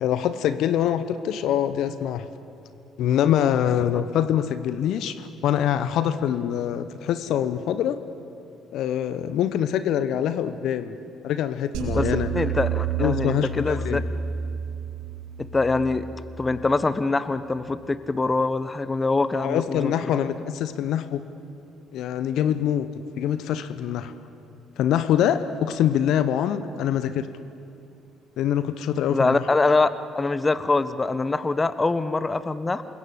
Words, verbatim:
يعني لو حد سجل لي وانا ما حضرتش اه دي اسمعها، انما لو حد ما سجليش وانا قاعد حاضر في ال- في الحصه والمحاضره، آه، ممكن اسجل ارجع لها قدام، ارجع لحته بس معينه يعني انت ما يعني انت اسمعهاش كده كلها ازاي؟ تاني. انت يعني طب انت مثلا في النحو انت المفروض تكتب وراه ولا حاجه، ولا هو كان اه يا عندكم اسطى نظام النحو انا كده؟ متاسس في النحو، يعني جامد موت، في جامد فشخ في النحو. فالنحو ده اقسم بالله يا ابو عمرو انا ما ذاكرته، لان انا كنت شاطر قوي في لا انا النحو. انا انا انا مش زيك خالص بقى. انا النحو ده اول مره افهم نحو